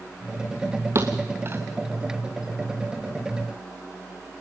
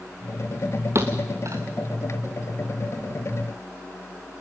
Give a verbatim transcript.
(no speech)